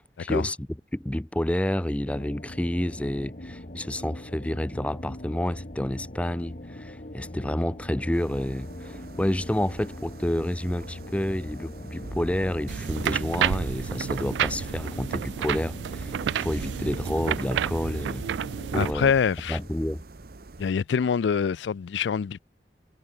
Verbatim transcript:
qui est D'accord. aussi bi- bipolaire. Il avait une crise et ils se sont fait virer de leur appartement et c'était en Espagne. Et c'était vraiment très dur. Et... Ouais, justement, en fait, pour te résumer un petit peu, il est bi- bipolaire, il fume des joints et ça, ça doit pas se faire quand t'es bipolaire. Il faut éviter les drogues, l'alcool, euh, pour... euh, Après, avoir un peu mieux. il y, a il y a tellement de sortes différentes